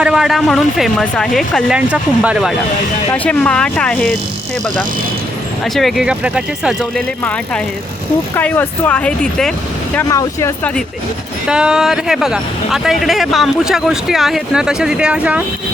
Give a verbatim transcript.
कुंभारवाडा म्हणून फेमस आहे, कल्याणचा कुंभारवाडा. तर असे माठ आहेत, हे बघा असे वेगवेगळ्या प्रकारचे सजवलेले माठ आहेत. खूप काही वस्तू आहेत इथे, त्या मावशी असतात इथे. तर हे बघा आता इकडे हे बांबूच्या गोष्टी आहेत ना, तशाच इथे अशा